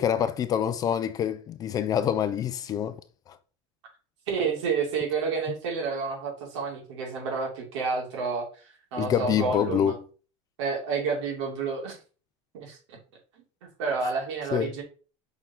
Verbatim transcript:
Che era partito con Sonic disegnato malissimo. Sì, sì, sì, quello che nel trailer avevano fatto Sonic, che sembrava più che altro, non Il lo so, Gabibbo blu. Gollum. Eh, hai capito, blu. Però alla fine Sì. l'originale